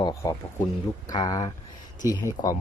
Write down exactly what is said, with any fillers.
ขอบพระคุณลูกค้าที่ให้ความ